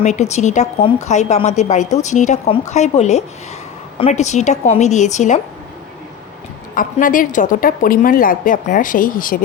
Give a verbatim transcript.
আমি একটু চিনিটা কম খাই, বা আমাদের বাড়িতেও চিনিটা কম খাই বলে আমরা একটু চিনিটা কমই দিয়েছিলাম। আপনাদের যতটা পরিমাণ লাগবে আপনারা সেই হিসেবে